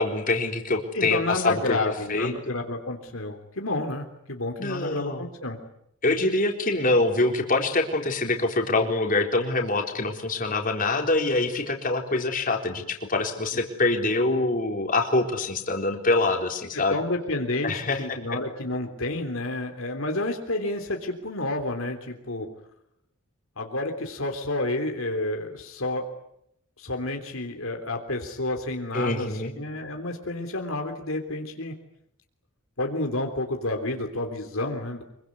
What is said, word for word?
algum perrengue que eu Então tenha nada passado por mal grave, nada feito. grave aconteceu. Que bom, né, que bom que nada grave Não, aconteceu. eu diria que não, viu. O que pode ter acontecido é que eu fui pra algum lugar tão remoto que não funcionava nada, e aí fica aquela coisa chata de, tipo, parece que você perdeu a roupa, assim, você tá andando pelado, assim, É sabe. tão dependente que na hora que não tem, né, é mas é uma experiência, tipo, nova, né, tipo, agora que só só e eh, só somente, eh, a pessoa sem nada, assim, Uhum. é é uma experiência nova que de repente pode mudar um pouco a tua vida, a tua visão, né.